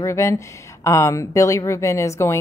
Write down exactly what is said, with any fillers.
Rubin. Um, Billy Rubin is going